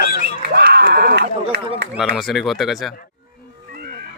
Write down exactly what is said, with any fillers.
Barang mesin di kota kaca.